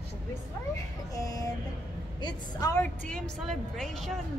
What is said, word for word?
Whistler, and it's our team celebration.